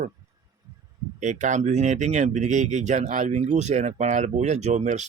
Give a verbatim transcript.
Eh, cambio natin ngayon, binigay kay John Alvin Guse, nagpanalo po yan, Jomer